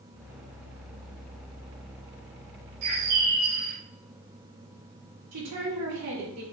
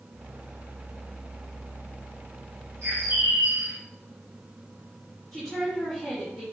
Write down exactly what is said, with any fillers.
She turned her head